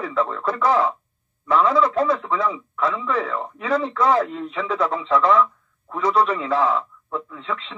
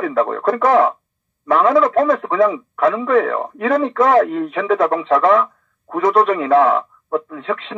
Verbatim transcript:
된다고요. 그러니까 망하는 걸 보면서 그냥 가는 거예요. 이러니까 이 현대자동차가 구조조정이나 어떤 혁신